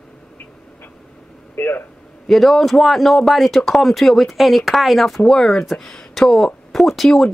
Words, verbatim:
Yeah. You don't want nobody to come to you with any kind of words to put you